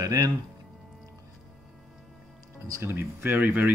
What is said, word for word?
that in. And it's going to be very, very